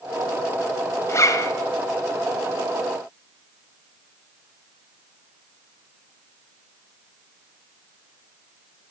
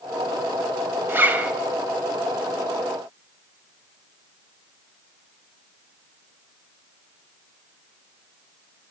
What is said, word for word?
(no speech)